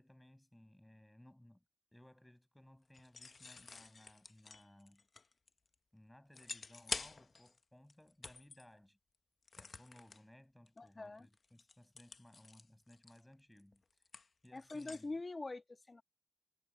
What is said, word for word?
também, assim, é, não, não- eu acredito que eu não tenha visto na, na, na, na televisão algo por conta da minha idade. É, sou novo, né? Então, tipo, eu Aham. acredito que tenha sido um acidente, ma- um acidente mais antigo. E É, foi em assim, dois mil e oito, se não.